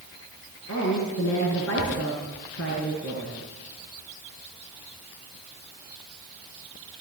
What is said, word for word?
And the man in the bicycle tried to report it.